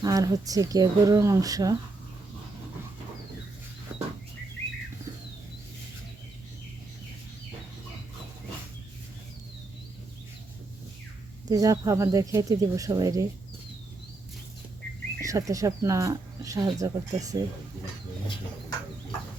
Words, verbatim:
আর হচ্ছে গিয়ে গরুর মাংস। জাফা আমাদের খেতে দিব সবাইরে, সাথে স্বপ্না সাহায্য করতেছে।